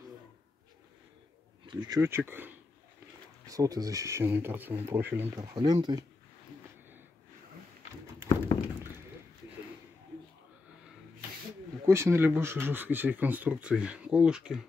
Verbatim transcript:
Крючочек. Соты, защищенные торцевым профилем, перфолентой. Косины для большей жесткости конструкции. Колышки.